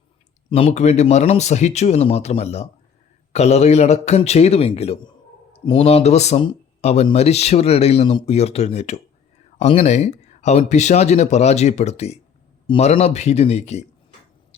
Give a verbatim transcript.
നമുക്ക് വേണ്ടി മരണം സഹിച്ചു എന്ന് മാത്രമല്ല, കല്ലറയിലടക്കം ചെയ്തുവെങ്കിലും മൂന്നാം ദിവസം അവൻ മരിച്ചവരുടെ ഇടയിൽ നിന്നും ഉയർത്തെഴുന്നേറ്റു. അങ്ങനെ അവൻ പിശാചിനെ പരാജയപ്പെടുത്തി മരണഭീതി നീക്കി.